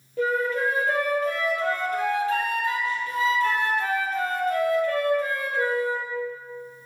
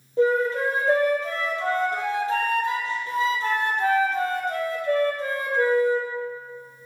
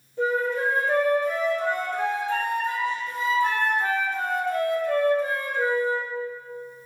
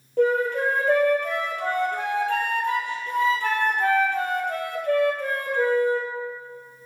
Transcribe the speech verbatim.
(no speech)